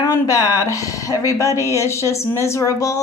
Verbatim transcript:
Down bad. Everybody is just miserable.